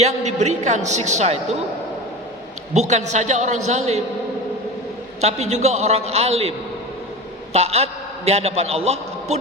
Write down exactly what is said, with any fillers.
Yang diberikan siksa itu bukan saja orang zalim, tapi juga orang alim, taat di hadapan Allah pun